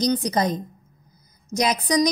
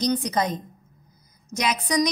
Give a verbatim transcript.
सिखाई। जैक्सन ने